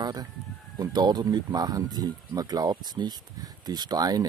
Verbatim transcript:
Und damit machen die, man glaubt es nicht, die Steine